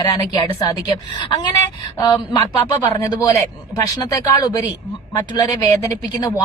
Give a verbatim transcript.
വരാനൊക്കെ ആയിട്ട് സാധിക്കും. അങ്ങനെ മാർപ്പാപ്പ പറഞ്ഞതുപോലെ ഭക്ഷണത്തെക്കാൾ ഉപരി മറ്റുള്ളവരെ വേദനിപ്പിക്കുന്ന